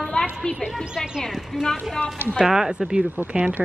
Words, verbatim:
Relax, keep it. Keep that canter. Do not stop. And that is a beautiful canter.